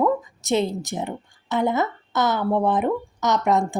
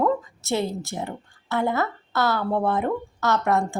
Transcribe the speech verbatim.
చేయించారు. అలా ఆ అమ్మవారు ఆ ప్రాంతం